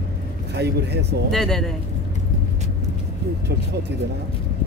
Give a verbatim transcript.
가입을 해서 네네네. 절차가 어떻게 되나?